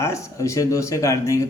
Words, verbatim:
पास, इसे दो से काट देंगे